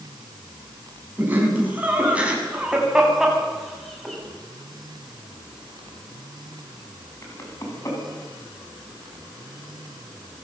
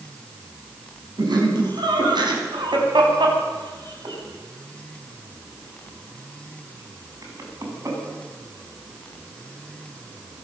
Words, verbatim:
(no speech)